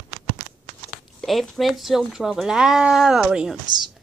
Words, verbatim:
The April Film Travel Alliance.